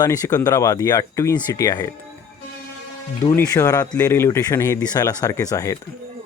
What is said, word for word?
आणि सिकंदराबाद या twin city आहेत. दोन्ही शहरातले रेल्वे स्टेशन हे दिसायला सारखेच आहेत.